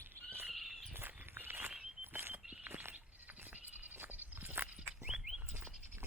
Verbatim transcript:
(no speech)